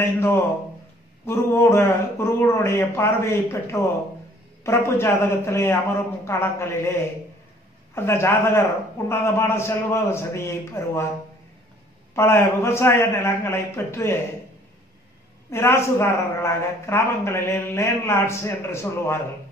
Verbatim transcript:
அடைந்தோ குருவோட குருவோடைய பார்வையை பெற்றோ பிறப்பு ஜாதகத்திலே அமரும் காலங்களிலே அந்த ஜாதகர் உன்னதமான செல்வ வசதியை பெறுவார். பல விவசாய நிலங்களை பெற்று நிராசுதாரர்களாக கிராமங்களிலே லேண்ட்லார்ட்ஸ் என்று சொல்லுவார்கள்.